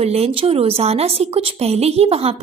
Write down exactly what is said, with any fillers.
Lencho रोजाना से कुछ पहले ही वहां